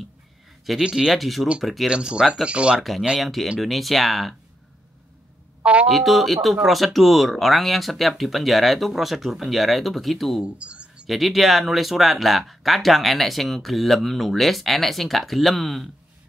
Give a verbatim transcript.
Jadi dia disuruh berkirim surat ke keluarganya yang di Indonesia. Oh, itu itu prosedur. Orang yang setiap di penjara itu prosedur penjara itu begitu. Jadi dia nulis surat lah. Kadang enek sing gelem nulis, enek sing gak gelem.